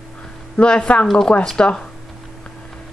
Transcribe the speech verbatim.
Non è fango questo.